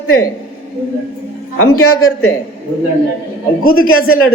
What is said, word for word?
हम क्या करते हैं? हम खुद कैसे लड़ते